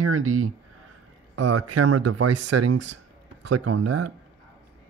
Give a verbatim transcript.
Here in the uh, camera device settings, click on that.